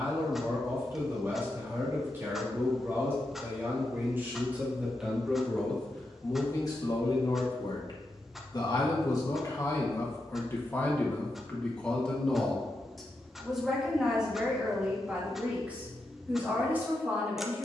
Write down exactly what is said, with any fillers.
Or more off to the west, a herd of caribou browsed the young green shoots of the tundra growth, moving slowly northward. The island was not high enough or defined enough to be called a knoll. It was recognized very early by the Greeks, whose artists were fond of